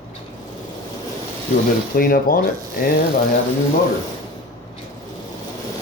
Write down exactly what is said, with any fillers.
Do a bit of cleanup on it, and I have a new motor.